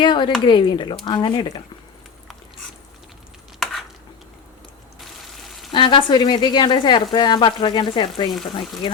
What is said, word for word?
ഒരു ഗ്രേവി ഉണ്ടല്ലോ അങ്ങനെ എടുക്കണം. കസൂരി മേത്തിയൊക്കെ ചേർത്ത് ബട്ടറൊക്കെ ചേർത്ത് കഴിഞ്ഞപ്പോൾ നോക്കി